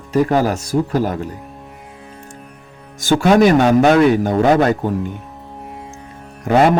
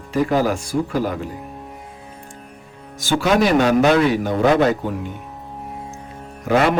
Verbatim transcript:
प्रत्येकाला सुख लागले. सुखाने नांदावे नवरा बायकोंनी. राम